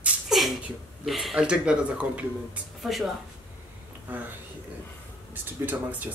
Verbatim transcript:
Thank you. That's, I'll take that as a compliment. For sure. Uh, distribute amongst yourselves.